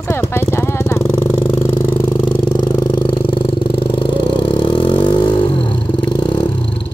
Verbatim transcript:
Kayak apa aja ya lah.